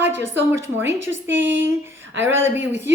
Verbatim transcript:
You're so much more interesting. I'd rather be with you